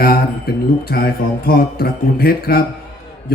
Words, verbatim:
การเป็นลูกชายของพ่อตระกูลเพชรครับ